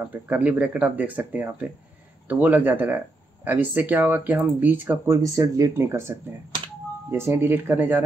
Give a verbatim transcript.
यहाँ पे करली ब्रैकेट आप देख सकते हैं यहाँ पे, तो वो लग जाता है। अब इससे क्या होगा कि हम बीच का कोई भी सेल डिलीट नहीं कर सकते हैं। जैसे ही डिलीट करने जा रहे हैं